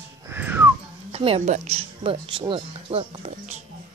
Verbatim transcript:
Come here, Butch. Butch, look, look, Butch.